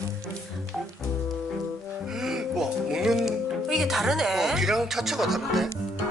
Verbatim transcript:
와, 먹는 이게 다르네. 어, 기량 자체가 다른데?